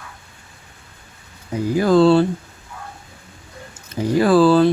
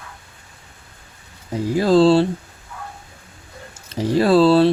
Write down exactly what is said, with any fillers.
Ayun. Ayun.